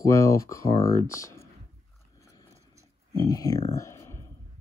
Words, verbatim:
twelve cards in here.